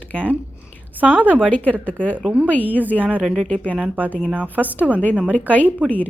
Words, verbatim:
இருக்கேன். சாதம் வடிக்கிறதுக்கு ரொம்ப ஈஸியான ரெண்டு டிப் என்னென்னு பார்த்தீங்கன்னா, ஃபஸ்ட்டு வந்து இந்த மாதிரி கைப்பிடி